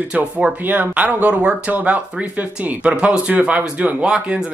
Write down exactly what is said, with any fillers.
till four P M I don't go to work till about three fifteen. But opposed to if I was doing walk-ins and